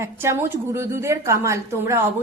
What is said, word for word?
এক চামচ গুঁড়ো দুধের কামাল তোমরা অবশ্যই